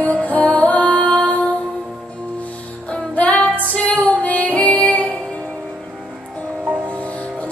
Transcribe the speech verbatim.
Come back to me.